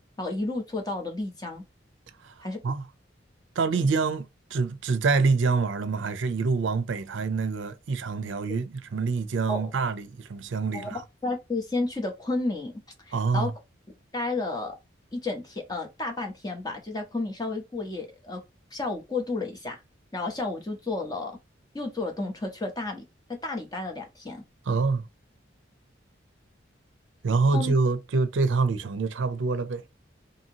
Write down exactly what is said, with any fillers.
然后一路坐到了丽江，还是啊，到丽江只只在丽江玩了吗？还是一路往北，它那个一长条云什么丽江、哦，大理、什么香格里拉？那是先去的昆明，然啊后待了一整天，呃，大半天吧，就在昆明稍微过夜，呃，下午过渡了一下，然后下午就坐了，又坐了动车去了大理，在大理待了两天。啊，然后后就就这趟旅程就差不多了呗。